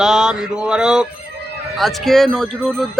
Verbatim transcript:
ঈদ মোবারক। আজকে নজরুল উদ্যান